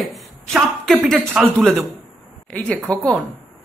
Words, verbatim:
চাপকে পিঠে ছাল তুলে দেব। এই যে খোকন,